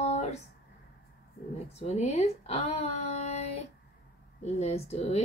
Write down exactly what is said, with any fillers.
horse. Next one is I. Let's do it.